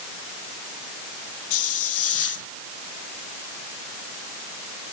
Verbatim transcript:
(no speech)